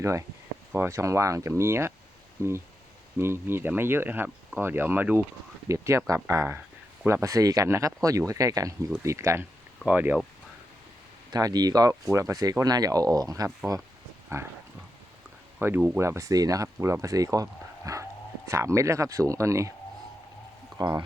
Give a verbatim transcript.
ด้วยก็ช่องว่างจะมีอะมีมีมีแต่ไม่เยอะนะครับก็เดี๋ยวมาดูเปรียบเทียบกับอ่ากุหลาบปาเซกันนะครับก็อยู่ใกล้ๆกันอยู่ติดกันก็เดี๋ยวถ้าดีก็กุหลาบปาเซก็น่าจะเอาออกครับก็อ่าค่อยดูกุหลาบปาเซนะครับกุหลาบปาเซก็สามเมตรแล้วครับสูงต้นนี้ก็